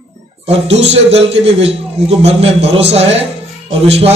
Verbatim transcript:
और दूसरे दल के भी उनको मन में भरोसा है और विश्वास